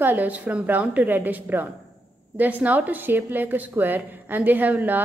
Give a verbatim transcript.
colors from brown to reddish brown. Their snout is shaped like a square and they have large